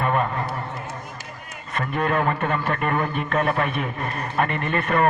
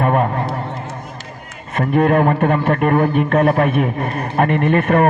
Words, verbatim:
धावा संजयराव म्हणतात आमचा डेरवन जिंकायला पाहिजे आणि निलेशराव